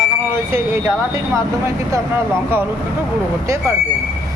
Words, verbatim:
লাগানো রয়েছে এই ডালাটির মাধ্যমে কিন্তু আপনারা লঙ্কা হলুদ কিন্তু গুঁড়ো করতে পারবেন।